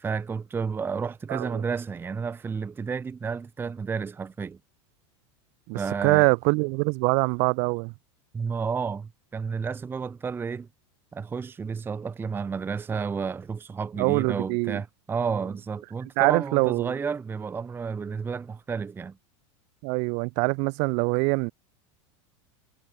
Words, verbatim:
فكنت ب- رحت كذا اه. مدرسة، يعني أنا في الابتدائي دي اتنقلت في ثلاث مدارس حرفيا. ف بس كا كل المدارس بعاد عن بعض أوي. ما اه كان للأسف بقى بضطر إيه أخش ولسه أتأقلم على المدرسة وأشوف صحاب أول جديدة وجديد. وبتاع. اه بالظبط، وأنت أنت طبعا عارف وأنت لو صغير بيبقى الأمر بالنسبة لك مختلف يعني. أيوة، أنت عارف مثلا لو هي من